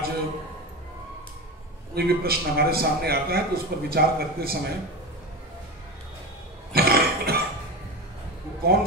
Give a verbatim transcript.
जो कोई भी प्रश्न हमारे सामने आता है तो उस पर विचार करते समय वो कौन